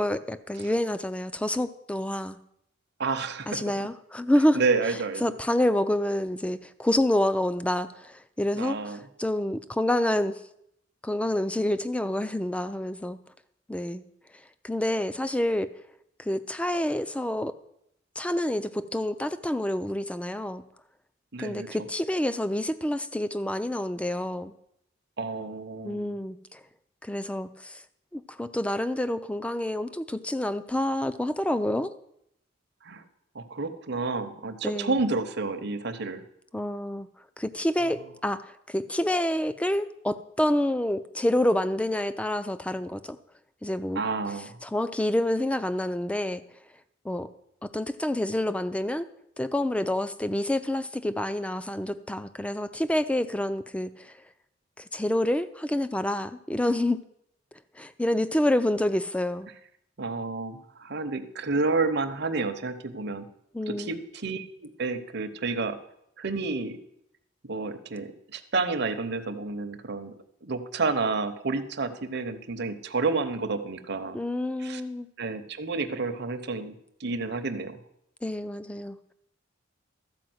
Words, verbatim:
약간 유행하잖아요. 저속 노화 아. 아시나요? 네. 알죠, 그래서 알죠. "당을 먹으면 인제 고속 노화가 온다." 이래서 아. 좀 "건강한 건강한 음식을 챙겨 먹어야 된다." 하면서 네. 근데 사실 그 차에서 차는 이제 보통 따뜻한 물에 우리잖아요. 네. 근데 그 그쵸. 티백에서 미세 플라스틱이 좀 많이 나온대요. 어. 음. 그래서 그것도 나름대로 건강에 엄청 좋지는 않다고 하더라고요. 아 그렇구나. 아 저 처음 네. 들었어요, 이 사실을. 어. 그 티백 아. 아 그 티백을 어떤 재료로 만드냐에 따라서 다른 거죠. 이제 뭐 아. 정확히 이름은 생각 안 나는데 뭐 어떤 특정 재질로 만들면 뜨거운 물에 넣었을 때 미세 플라스틱이 많이 나와서 안 좋다. 그래서 티백의 그런 그 그 "재료를 확인해 봐라." 이런 이런 유튜브를 본 적이 있어요. 어. 아 근데 그럴 만하네요, 생각해 보면. 또 음. 티 티백 그 저희가 흔히 뭐 이렇게 식당이나 이런 데서 먹는 그런 녹차나 보리차 티백은 굉장히 저렴한 거다 보니까 음. 네 충분히 그럴 가능성이 있기는 하겠네요. 네 맞아요.